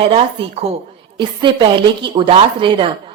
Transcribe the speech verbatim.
सीखो, इससे पहले कि उदास रहना